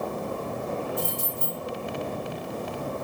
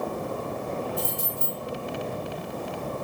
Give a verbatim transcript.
(no speech)